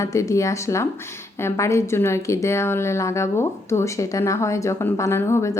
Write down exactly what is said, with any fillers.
হাতে দিয়ে আসলাম বাড়ির জন্য আর কি দেওয়ালে লাগাবো, তো সেটা না হয় যখন বানানো হবে